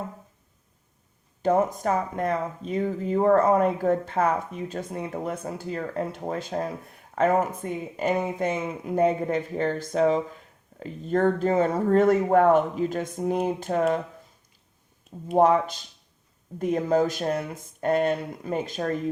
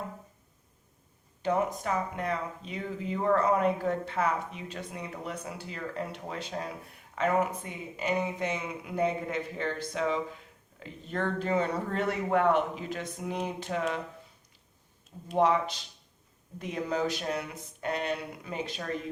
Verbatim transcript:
Don't stop now. You you are on a good path. You just need to listen to your intuition. I don't see anything negative here. So you're doing really well. You just need to watch the emotions and make sure you